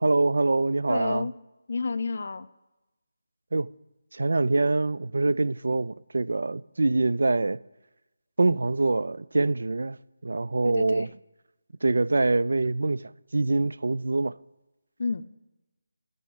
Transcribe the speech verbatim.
h e l l o h e l l o 你好呀。Hello，你好，你好。哎呦，前两天我不是跟你说我这个最近在疯狂做兼职，然后对对对，这个在为梦想基金筹资嘛。嗯，